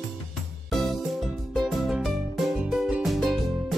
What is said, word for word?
(no speech)